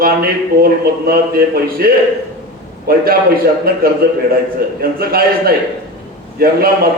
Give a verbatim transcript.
Toll मधनं ते पैसे त्या पैशातनं कर्ज फेडायचं, त्यांचं काहीच नाही. ज्यांना